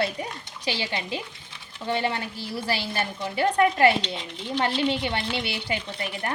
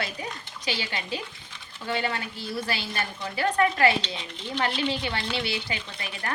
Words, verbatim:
అయితే చెయ్యకండి. ఒకవేళ మనకి యూజ్ అయింది అనుకోండి, ఒకసారి ట్రై చేయండి. మళ్ళీ మీకు ఇవన్నీ వేస్ట్ అయిపోతాయి కదా.